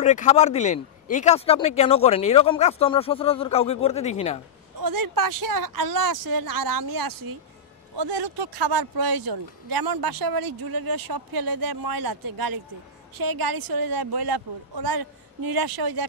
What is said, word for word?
করে খাবার দিলেন, এই কাজটা আপনি কেন করেন? এরকম কাজ তো আমরা সচরাচর কাউকে করতে দেখি না। ওদের পাশে আল্লাহ আছেন আর আমি আছি, ওদেরও তো খাবার প্রয়োজন। যেমন বাসা বাড়ি জুলে সব ফেলে দেয় ময়লাতে গাড়িতে, সেই গাড়ি চলে যায় বৈলাপুর, ওরা নিরাশা হয়ে যায়